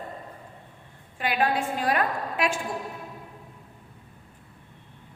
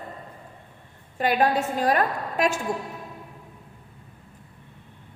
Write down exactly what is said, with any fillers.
So write down this in your textbook.